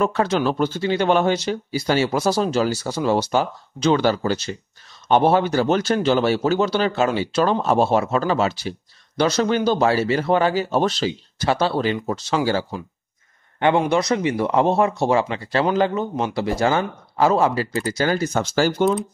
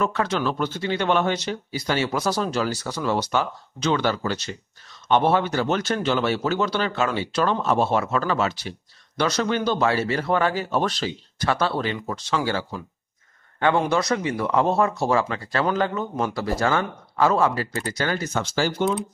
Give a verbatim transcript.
রক্ষার জন্য প্রস্তুতি নিতে বলা হয়েছে। স্থানীয় প্রশাসন জল নিষ্কাশন ব্যবস্থা জোরদার করেছে। আবহাওয়াবিদরা বলছেন, জলবায়ু পরিবর্তনের কারণে চরম আবহাওয়ার ঘটনা বাড়ছে। দর্শকবৃন্দ, বাইরে বের হওয়ার আগে অবশ্যই ছাতা ও রেনকোট সঙ্গে রাখুন। এবং দর্শকবৃন্দ, আবহাওয়ার খবর আপনাকে কেমন লাগলো মন্তব্যে জানান। আরও আপডেট পেতে চ্যানেলটি সাবস্ক্রাইব করুন।